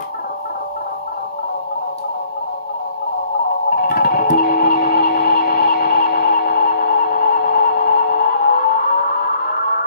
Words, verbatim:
(no speech)